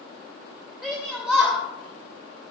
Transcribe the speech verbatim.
Leave me alone!